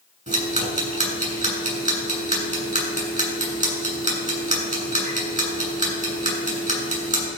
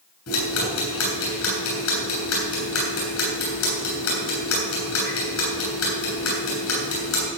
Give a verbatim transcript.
(no speech)